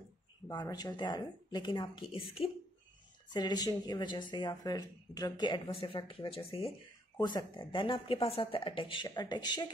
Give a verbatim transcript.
बार बार चलते आ रहे हो, लेकिन आपकी इसकी सेडेशन की वजह से या फिर ड्रग के एडवर्स इफेक्ट की वजह से ये हो सकता है। देन आपके पास आता है अटेक्सिया। अटेक्सिया